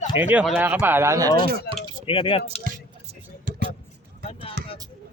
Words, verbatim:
Thank you. Wala ka pa, wala na. Oo. Ingat, ingat.